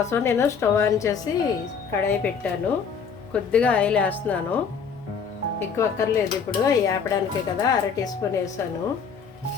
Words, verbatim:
So నేను stove on చేసి కడాయి పెట్టాను. కొద్దిగా ఆయిల్ వేస్తున్నాను, ఎక్కువ అక్కర్లేదు. ఇప్పుడు అవి వేపడానికే కదా, అర టీ స్పూన్ వేసాను.